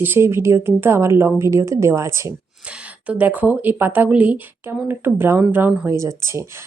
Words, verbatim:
সেই ভিডিও কিন্তু আমার লং ভিডিওতে দেওয়া আছে। তো দেখো এই পাতাগুলি কেমন একটু ব্রাউন ব্রাউন হয়ে যাচ্ছে।